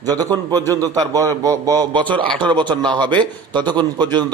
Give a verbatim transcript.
যতক্ষণ পর্যন্ত তার বছর আঠারো বছর না হবে ততক্ষণ পর্যন্ত